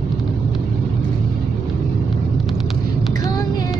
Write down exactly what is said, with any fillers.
ขอเงิน